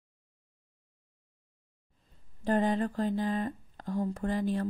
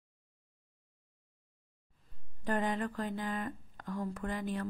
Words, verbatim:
দৰাৰ কইনাৰ হোমপুৰা নিয়ম